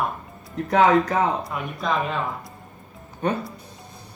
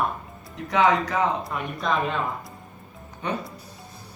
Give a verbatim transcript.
ยี่สิบเก้ายี่สิบเก้าเอายี่สิบเก้าไม่ได้หรอเฮ้ย